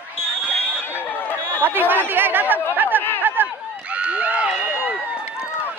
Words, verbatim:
Mati, mati, eh, datang, datang, datang.